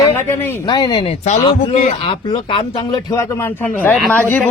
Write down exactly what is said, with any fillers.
सांगायचं नाही नाही नाही चालू बुकिंग आपलं काम चांगलं ठेवायचं माणसानं. माझी